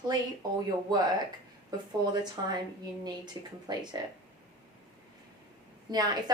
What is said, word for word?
complete all your work before the time you need to complete it. Now, if